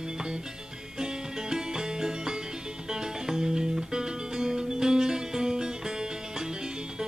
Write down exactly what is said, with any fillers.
(no speech)